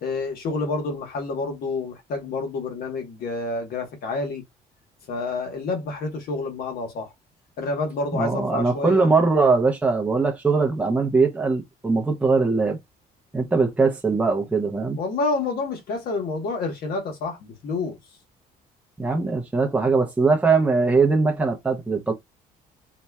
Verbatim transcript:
آه، شغل برضو المحل برضو محتاج برضو برنامج آه، جرافيك عالي. فاللاب بحرته شغل بمعنى صح. الرامات برضو ما عايز هو ارفع انا كل شويه. مره يا باشا بقول لك شغلك بامان بيتقل والمفروض تغير اللاب، انت بتكسل بقى وكده فاهم. والله هو الموضوع مش كسل، الموضوع قرشينات يا صاحبي، فلوس. يا عم قرشينات وحاجه، بس ده فاهم هي دي المكنه بتاعتك اللي بتطلع.